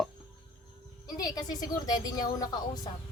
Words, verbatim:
Hindi, kasi siguro dahil di niya ako nakausap.